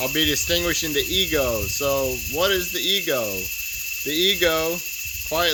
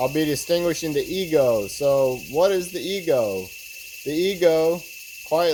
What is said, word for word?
I'll be distinguishing the ego. So what is the ego? The ego